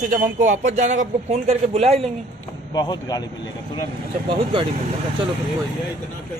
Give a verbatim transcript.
जब हमको वापस जाना का आपको फोन करके बुला ही लेंगे। बहुत गाड़ी मिलेगा तुरंत। अच्छा बहुत गाड़ी मिलेगा, चलो फिर कोई